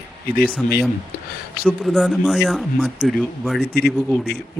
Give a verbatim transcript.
ഇതേ സമയം സുപ്രധാനമായ മറ്റൊരു വഴിത്തിരിവ് കൂടി